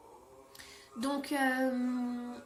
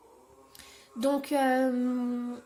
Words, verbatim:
Donc, euh,